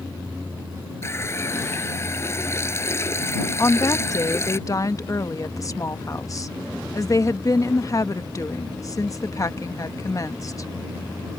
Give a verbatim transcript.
On that day they dined early at the small house, as they had been in the habit of doing since the packing had commenced.